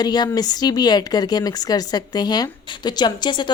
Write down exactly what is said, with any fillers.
या मिश्री भी ऐड करके मिक्स कर सकते हैं। तो चमचे से तो